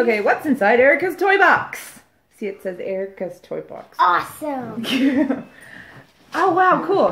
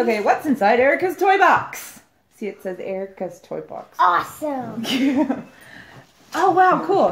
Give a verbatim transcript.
Okay, what's inside Erica's toy box? See, it says Erica's toy box. Awesome. Oh, wow, cool.